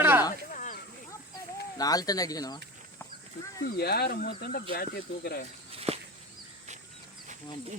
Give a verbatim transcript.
நாலு டன் அடிக்கணும். சுத்தி ஏறும் போது தான் பேட்டரியை தூக்குறேன்.